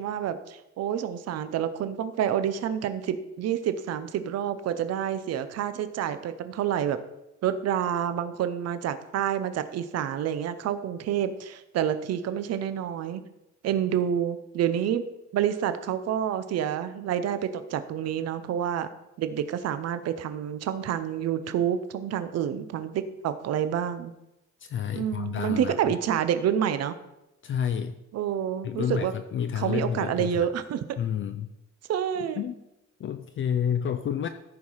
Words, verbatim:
ว่าแบบโอ้ยสงสารแต่ละคนต้องไปออดิชั่นกันสิบยี่สิบสามสิบรอบกว่าจะได้เสียค่าใช้จ่ายไปกันเท่าไหร่แบบรถราบางคนมาจากใต้มาจากอีสานอะไรเงี้ยเข้ากรุงเทพแต่ละทีก็ไม่ใช่น้อยๆเอ็นดู เดี๋ยวนี้บริษัทเขาก็เสียรายได้ไปตกจากตรงนี้เนาะเพราะว่าเด็กๆก็สามารถไปทำช่องทาง YouTube ช่องทางอื่นทาง TikTok อะไรบ้าง ใช่อืมพอดับางงทีก็แอบอิจฉาเด็กรุ่นใหม่เนาะใช่โอ้เด็กรู้รุ่นสึใหกม่ว่าเขามีทางเขาเลืมีอกในโอกาสการอะไรเยอะ ทำอืมใช่โอเคขอบคุณมาก